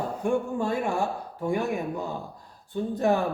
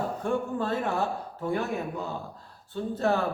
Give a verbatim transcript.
그뿐만 아니라 동양의 뭐 순자